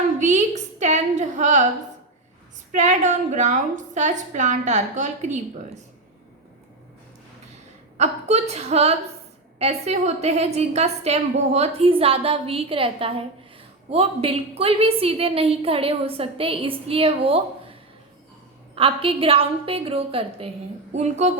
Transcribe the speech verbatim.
Some weak stemmed herbs spread on ground. Such plant are called creepers. अब कुछ herbs ऐसे होते हैं जिनका स्टेम बहुत ही ज़्यादा वीक रहता है, वो बिल्कुल भी सीधे नहीं खड़े हो सकते, इसलिए वो आपके ग्राउंड पे ग्रो करते हैं, उनको